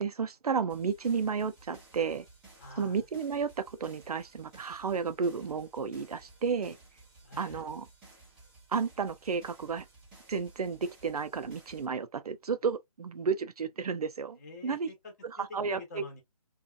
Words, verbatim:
で、そしたらもう道に迷っちゃって、その道に迷ったことに対してまた母親がブーブー文句を言い出して、あの、あんたの計画が全然できてないから道に迷ったってずっとブチブチ言ってるんですよ。ええ、何一結果つ母的にうまくい親けたのに。